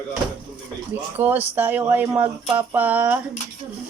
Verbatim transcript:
Because tayo ay magpapa